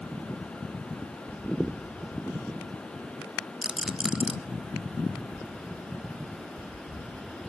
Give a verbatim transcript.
(no speech)